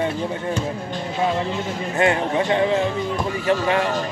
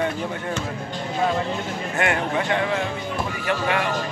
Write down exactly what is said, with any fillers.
Dia baca. Ha, bagi dia. Eh, baca polisi bukan.